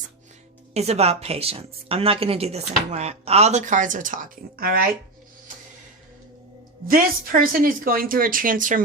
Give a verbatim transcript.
is about patience. I'm not going to do this anymore. All the cards are talking, all right? This person is going through a transformation.